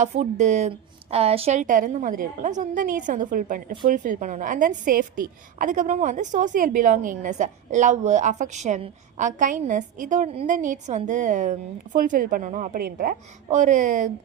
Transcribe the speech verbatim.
Food, shelter இந்த மாதிரி இருக்குல்ல. ஸோ இந்த நீட்ஸ் வந்து ஃபுல் பண்ண ஃபுல்ஃபில் பண்ணணும். அண்ட் தென் சேஃப்டி, அதுக்கப்புறமா வந்து social belongingness, love, affection, kindness, இதோட இந்த நீட்ஸ் வந்து ஃபுல்ஃபில் பண்ணணும் அப்படின்ற ஒரு